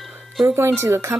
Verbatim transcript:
we're going to accompany